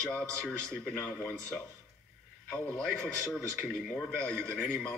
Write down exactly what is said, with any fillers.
job seriously, but not oneself. How a life of service can be more valued than any amount